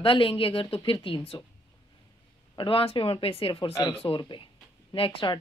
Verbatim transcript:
ज़्यादा लेंगे अगर तो फिर तीन सौ। एडवांस पेमेंट पे सिर्फ और सिर्फ सौ रुपये। नेक्स्ट